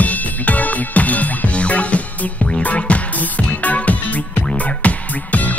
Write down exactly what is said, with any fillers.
(no speech)